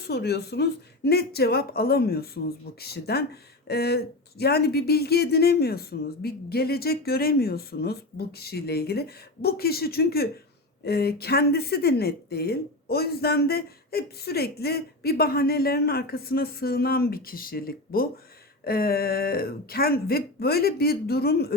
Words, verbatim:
soruyorsunuz, net cevap alamıyorsunuz bu kişiden. Ee, yani bir bilgi edinemiyorsunuz, bir gelecek göremiyorsunuz bu kişiyle ilgili. Bu kişi çünkü e, kendisi de net değil. O yüzden de hep sürekli bir bahanelerin arkasına sığınan bir kişilik bu. Ee, kend, ve böyle bir durum